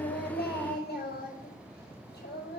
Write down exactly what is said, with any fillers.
(no speech)